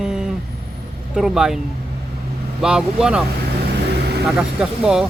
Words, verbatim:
turbine bago po ano, nagasgas po